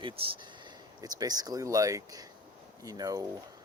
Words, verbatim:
It's it's basically like, you know,